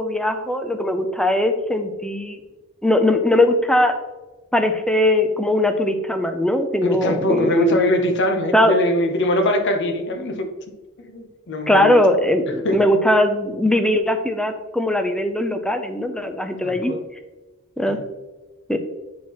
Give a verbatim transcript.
viajo, lo que me gusta es sentir, no, no, no me gusta parecer como una turista más, ¿no? Sino, tampoco, me gusta mimetizar, claro. Mi primo no parezca aquí. No me claro, eh, me gusta vivir la ciudad como la viven los locales, ¿no? La, la gente de allí. ¿No? Sí.